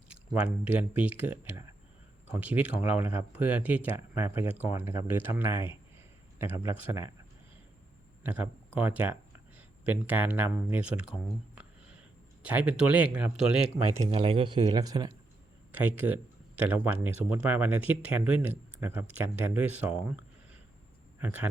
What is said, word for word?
วันเดือนปีเกิดนี่แหละของชีวิตของเรานะครับเพื่อที่จะมาพยากรณ์นะครับหรือทำนายนะครับลักษณะนะครับก็จะเป็นการนำในส่วนของใช้เป็นตัวเลขนะครับตัวเลขหมายถึงอะไรก็คือลักษณะใครเกิดแต่ละวันเนี่ยสมมติว่าวันอาทิตย์แทนด้วยหนึ่งนะครับจันทร์แทนด้วยสองอังคาร